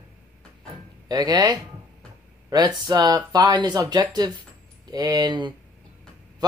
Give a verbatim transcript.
Okay, let's uh, find this objective in